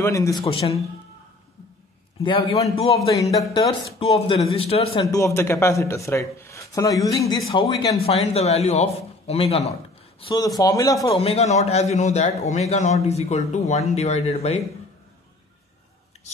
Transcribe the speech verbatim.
Given in this question, they have given two of the inductors, two of the resistors and two of the capacitors, right? So now using this, how we can find the value of omega naught? So the formula for omega naught, as you know, that omega naught is equal to one divided by